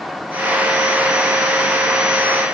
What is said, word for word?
(no speech)